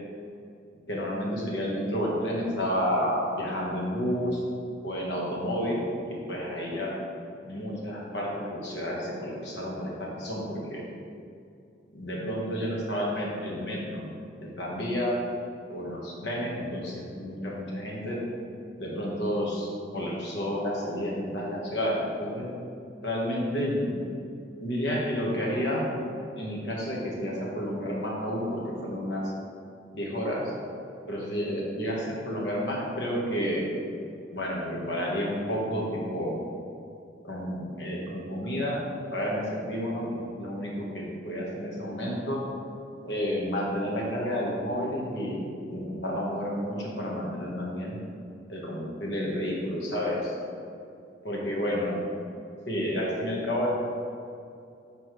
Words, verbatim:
que normalmente sería el metro o el tren, estaba viajando en bus o en automóvil y pues ahí ya muchas partes de la ciudad se colapsaron por esta razón, porque de pronto ya no estaba el, met- el metro, el tranvía o los trenes, entonces mucha, mucha gente de pronto s- colapsó la salida y la entrada de la ciudad. Entonces, realmente diría que lo que haría en el caso de que se llegase a prolongar más aún, porque fueron unas diez horas, pero si se llegase a prolongar más, creo que, bueno, prepararía un poco tipo con, eh, con comida, pagar en efectivo, ¿no? Porque es lo único que podía hacer en ese momento. Eh, mantener la carga de los móviles y intentar no moverme mucho para mantener también el combustible del vehículo, ¿sabes? Porque bueno, sí, al fin y al cabo